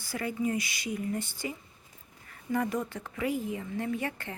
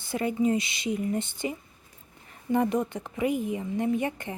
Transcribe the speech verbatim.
середньої щільності, на дотик приємне, м'яке.